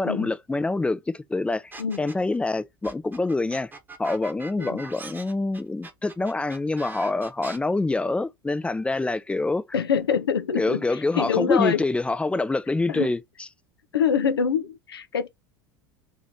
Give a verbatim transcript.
có động lực mới nấu được, chứ thực sự là ừ. em thấy là vẫn cũng có người nha, họ vẫn vẫn vẫn thích nấu ăn nhưng mà họ họ nấu dở nên thành ra là kiểu kiểu kiểu kiểu họ không có duy trì được, họ không có động lực để duy trì. Đúng. Cái